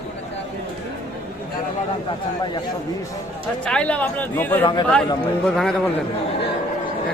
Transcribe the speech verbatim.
চাইলাম আপনার নব্বই ভাঙাতে বললেন।